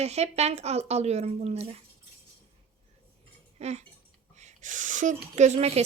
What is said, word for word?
Hep ben al alıyorum bunları. Heh. Şu gözüme kes.